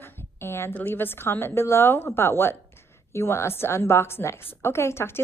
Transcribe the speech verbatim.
and leave us a comment below about what you want us to unbox next. Okay, talk to you